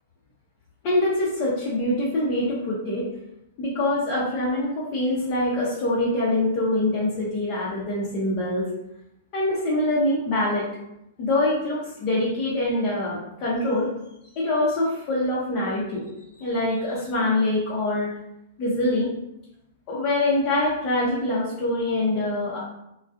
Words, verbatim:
And that's just such a beautiful way to put it because uh, flamenco feels like a storytelling through intensity rather than symbols. And similarly, ballet, though it looks delicate and uh, controlled, it also full of narrative, like a Swan Lake or Giselle, where entire tragic love story and uh,